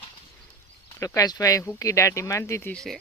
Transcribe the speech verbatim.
પ્રકાશભાઈ હુકી દાટી માંડી દીધી છે.